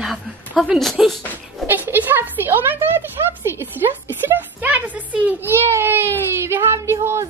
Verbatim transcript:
haben. Hoffentlich. Ich, ich hab sie. Oh mein Gott, ich hab sie. Ist sie das? Ist sie das? Ja, das ist sie. Yay, wir haben die Hose.